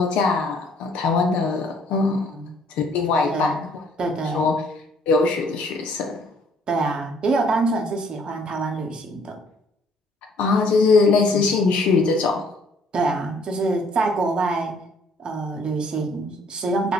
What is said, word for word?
嫁台湾的嗯，就是另外一半，对对对，说留学的学生。对啊，也有单纯是喜欢台湾旅行的。啊，就是类似兴趣这种。对啊，就是在国外呃旅行，使用当